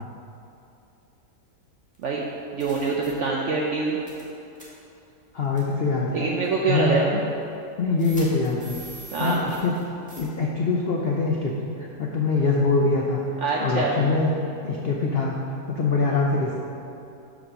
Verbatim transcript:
भाई जो होने को तो फिर कान की हड्डी हुई। हाँ वैसे सही आंसर। लेकिन मेरे को क्यों लग रहा है नहीं ये ये सही आंसर। हाँ एक्चुअली उसको कहते हैं स्टेप, बट तुमने यस बोल दिया था। अच्छा स्टेप ही था, मतलब बड़े आराम से